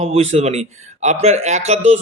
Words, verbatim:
ভবিষ্যৎবাণী। আপনার একাদশ